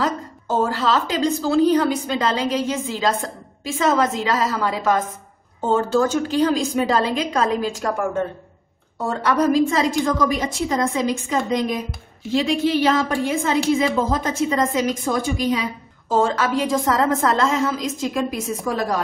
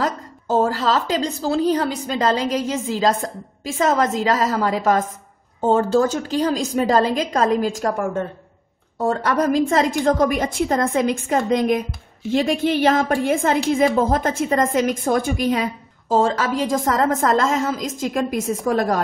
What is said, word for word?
और half table spoon ही हम इसमें डालेंगे ये जीरा, पिसा हुआ जीरा है हमारे पास, और दो चुटकी हम इसमें डालेंगे काली मिर्च का पाउडर। और अब हम इन सारी चीज़ों को भी अच्छी तरह से मिक्स कर देंगे। ये देखिए यहाँ पर ये सारी चीज़ें बहुत अच्छी तरह से मिक्स हो चुकी हैं। और अब ये जो सारा मसाला है हम इस चिकन पीसेस को लगा